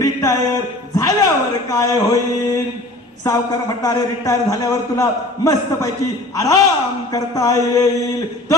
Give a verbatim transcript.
Retire झाल्यावर काय होईल? सावकार म्हणणारे रिटायर झाल्यावर तुला मस्तपैकी आराम करता येईल.